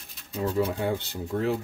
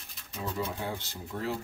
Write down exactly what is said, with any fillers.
And we're going to have some grilled